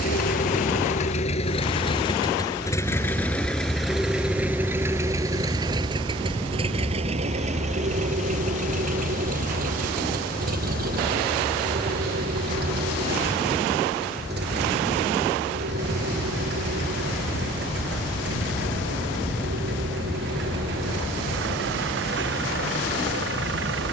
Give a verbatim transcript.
(no speech)